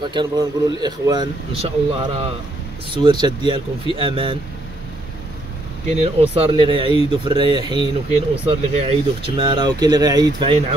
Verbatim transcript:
فكنبغيو نقولوا للاخوان ان شاء الله راه السويرشات ديالكم في امان. كاينين اسر اللي غيعيدوا في الرياحين، وكاين اسر اللي غيعيدوا في تماره، وكاين اللي غيعيد في عين